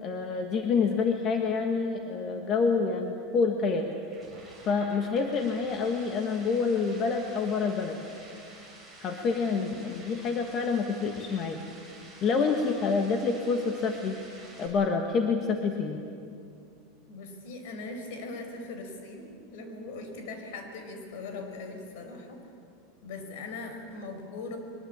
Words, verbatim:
آآ دي بالنسبة لي حاجة يعني آآ جو يعني فوق الخيال، فمش هيفرق معايا أوي أنا جوّه البلد أو برّه البلد، حرفيًا دي حاجة فعلًا ما تفرقش معايا. لو أنتِ ح جات لِك فرصة تسافري برّه، تحبي تسافري فين؟ بُصّي، أنا نفسي أوي أسافر الصين، لمّا باقول كده لحد بيستغرب أوي الصراحة، بس أنا مبهورة